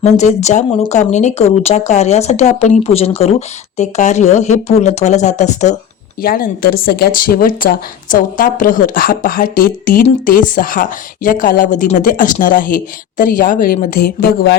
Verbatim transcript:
म्हणजे ज्या मनोकामनेने करू, ज्या कार्यासाठी आपण हे पूजन करू ते कार्य हे पूर्णत्वाला जात असतं. यानंतर सगळ्यात शेवटचा चौथा प्रहर हा पहाटे तीन ते सहा या कालावधीमध्ये असणार आहे. तर या वेळेमध्ये भगवान